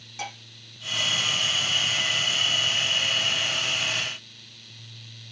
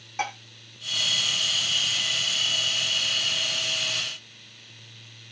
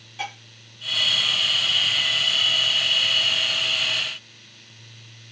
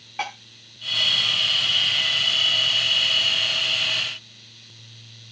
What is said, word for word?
(no speech)